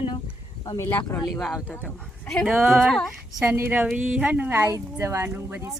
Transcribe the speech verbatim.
mummy લાકડો લેવા આવતો હતો દર શનિ રવિ હે ને આવી જવાનું બધી